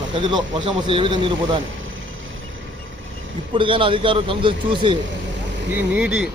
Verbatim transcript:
గదిలో వర్షం వస్తే ఏ విధంగా నీరు పోతాయని. ఇప్పటికైనా అధికారులు కనుక చూసి ఈ నీటి